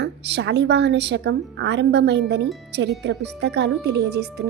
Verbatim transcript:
శాలివాహన శకం ఆరంభమైందని చరిత్ర పుస్తకాలు తెలియజేస్తున్నాయి.